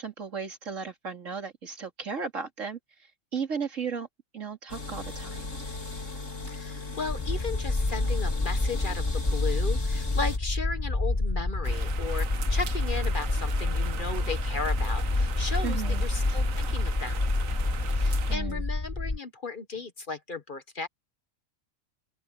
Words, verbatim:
simple ways to let a friend know that you still care about them, even if you don't, you know, talk all the time. Well, even just sending a message out of the blue, like sharing an old memory or checking in about something you know they care about, shows that Mm-hmm. you're still thinking of them. And Mm, remembering important dates like their birthday